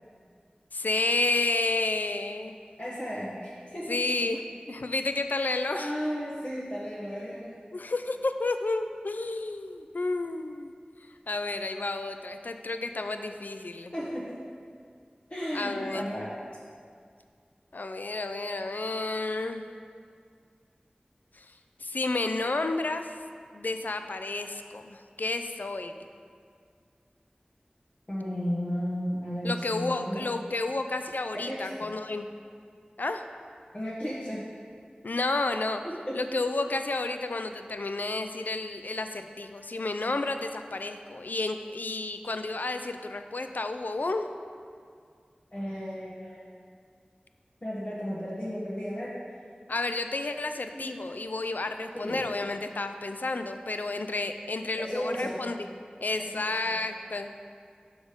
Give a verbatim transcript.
Sí, Ese es. sí. ¿Viste qué tal Elo? Ay, sí, está lindo, ¿eh? A ver, ahí va otra. Esta creo que está más difícil. A ver, Ajá. a ver, a ver, a ver. Si me nombras, desaparezco. ¿Qué soy? Mm, a ver, Lo que si hubo, me- lo que hubo casi ahorita, eclipse, cuando... ¿Ah? un eclipse. No, no. Lo que hubo casi ahorita cuando te terminé de decir el, el acertijo. Si me nombras, desaparezco. Y, en, y cuando iba a decir tu respuesta, hubo un... Eh, espérate, espérate, me perdí, me perdí, a ver. A ver, yo te dije el acertijo y vos ibas a responder, obviamente estabas pensando, pero entre, entre lo que vos Eclipse. respondí. Exacto.